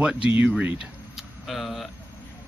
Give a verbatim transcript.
What do you read? Uh,